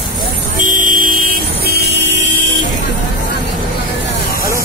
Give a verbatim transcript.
(no speech)